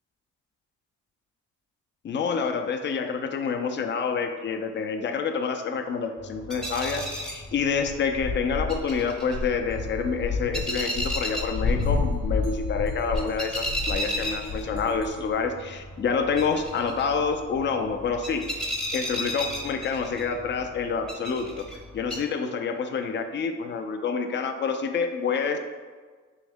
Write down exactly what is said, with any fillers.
No, la verdad es que ya creo que estoy muy emocionado de, que, de tener, ya creo que tengo las recomendaciones necesarias y desde que tenga la oportunidad pues de, de hacer ese, ese viajecito por allá por México, me visitaré cada una de esas playas que me has mencionado, de esos lugares. Ya lo tengo anotados uno a uno, pero sí, en República Dominicana no se queda atrás en lo absoluto. Yo no sé si te gustaría pues venir aquí, pues a la República Dominicana, pero sí te voy a